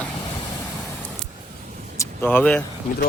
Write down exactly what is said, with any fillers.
તો હવે મિત્રો